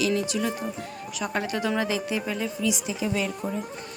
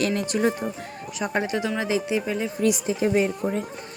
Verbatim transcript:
এনেছিল। তো সকালে তো তোমরা দেখতেই পেলে ফ্রিজ থেকে বের করে।